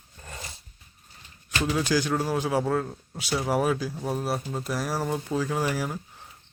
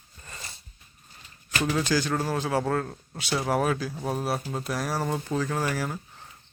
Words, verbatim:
സുധിൻ്റെ ചേച്ചിയുടെ നിന്ന് കുറച്ച് റബ്ബർ റവ കിട്ടി. അപ്പോൾ അത് ഇതാക്കുന്നത് തേങ്ങ നമ്മൾ പൊതിക്കുന്ന തേങ്ങയാണ്.